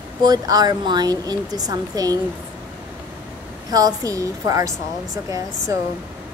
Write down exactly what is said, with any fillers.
put our mind into something healthy for ourselves, okay? So